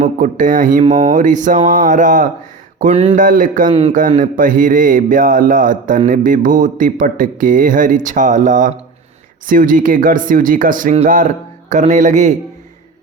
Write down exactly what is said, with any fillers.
मुकुट अहि मोरी संवारा, कुंडल कंकन पहिरे ब्याला, तन विभूति पटके हरि छाला। शिव जी के गढ़ शिव जी का श्रृंगार करने लगे।